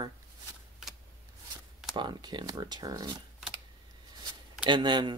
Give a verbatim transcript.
bond can return. And then